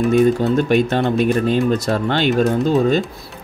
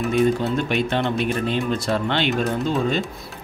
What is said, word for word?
இந்த இதுக்கு வந்து பைத்தான் அப்படிங்கிற நேம் வச்சார்னா இவர் வந்து ஒரு